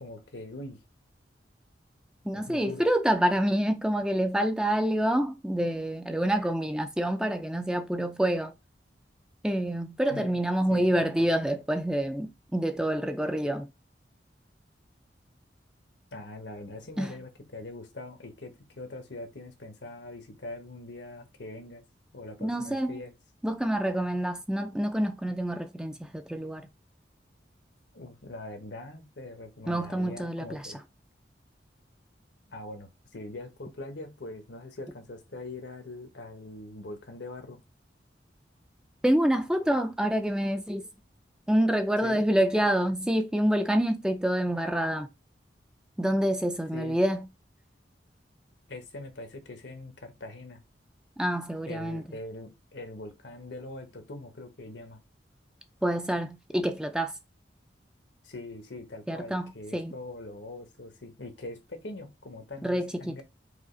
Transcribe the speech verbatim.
Como que, uy, No se no, disfruta para mí, es como que le falta algo de alguna combinación para que no sea puro fuego. Eh, pero no, terminamos muy sí. divertidos después de, de todo el recorrido. Ah, la verdad sí me alegra que te haya gustado. ¿Y qué, qué otra ciudad tienes pensada visitar algún día que vengas o la No próxima vez sé, que llegues? ¿vos qué me recomendás? No, no conozco, no tengo referencias de otro lugar. Uf, la verdad te Me gusta recomendaría mucho la como que, playa. ah, bueno, si viajas por playa, pues no sé si alcanzaste a ir al, al volcán de Barro. Tengo una foto, ahora que me decís. Un recuerdo Sí, desbloqueado. Sí, fui a un volcán y estoy toda embarrada. ¿Dónde es eso? Me sí. olvidé. Este me parece que es en Cartagena, Ah, el, seguramente. el, el volcán de Lobo del Totumo, creo que se llama. Puede ser. Y que flotás, Sí, sí, tal cual, ¿cierto? que es Sí, todo lodoso, sí, y que es pequeño como tal, no re es tan chiquito. grande.